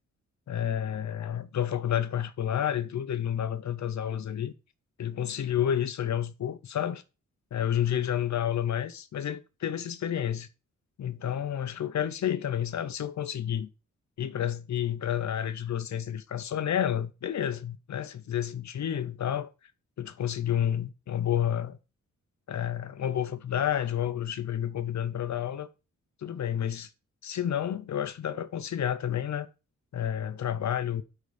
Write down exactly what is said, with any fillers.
é, de uma faculdade particular e tudo, ele não dava tantas aulas ali. Ele conciliou isso ali aos poucos, sabe? É, hoje em dia ele já não dá aula mais, mas ele teve essa experiência. Então, acho que eu quero isso aí também, sabe? Se eu conseguir ir para ir para a área de docência e ficar só nela, beleza, né? Se fizer sentido e tal, eu te conseguir um, uma boa, uma boa faculdade ou algo do tipo, ele me convidando para dar aula, tudo bem, mas se não, eu acho que dá para conciliar também, né? É, trabalho